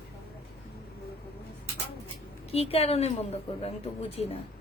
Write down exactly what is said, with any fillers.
কি কারণে বন্ধ করবে আমি তো বুঝি না।